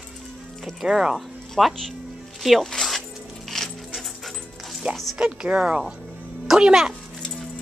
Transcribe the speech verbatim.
Good girl. Watch. Heel. Yes, good girl. Go to your mat.